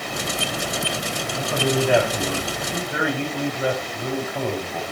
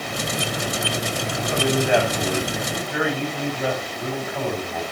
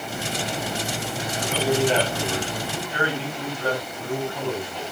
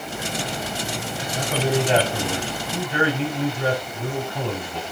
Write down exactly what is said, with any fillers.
Very neatly dressed little clothes.